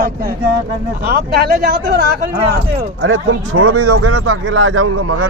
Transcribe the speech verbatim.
आप पहले जाते हो और आखिर में आते हो। अरे तुम छोड़ भी दोगे ना तो अकेला आ जाऊंगा, मगर